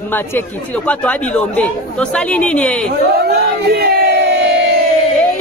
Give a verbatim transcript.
Mateki tilo kwa to abilombe to sali nini